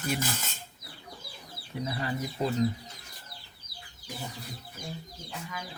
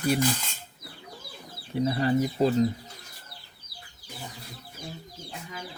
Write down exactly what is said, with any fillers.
กินกินอาหารญี่ปุ่นกินอาหาร